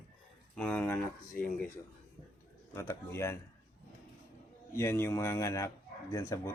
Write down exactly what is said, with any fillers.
Manganganak kasi yan guys, oh. Matakbo yan. Yan yung manganganak dyan sa buto.